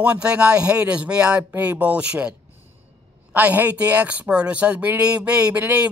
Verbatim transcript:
One thing I hate is V I P bullshit. I hate the expert who says, believe me, believe me.